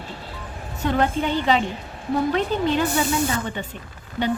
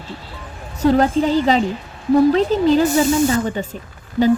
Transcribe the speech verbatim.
सुरुवातीला ही गाडी मुंबई ते मिरज दरम्यान धावत असे. नंतर